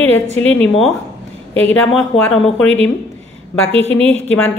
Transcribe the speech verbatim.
red chilli নিমখ এইকেইটা মই সোৱাদ অনুসৰি দিম বাকীখিনি কিমান